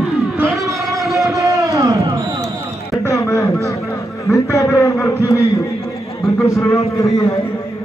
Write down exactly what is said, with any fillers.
मिलता पर टीवी बिल्कुल शुरुआत करी है।